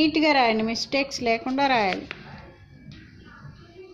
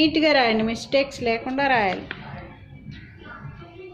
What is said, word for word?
నీట్గా రాయండి, మిస్టేక్స్ లేకుండా రాయాలి.